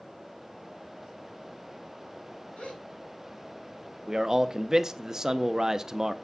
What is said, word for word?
We are all convinced that the sun will rise tomorrow.